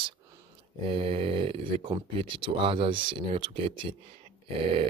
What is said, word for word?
uh, they compete to others in order to get uh,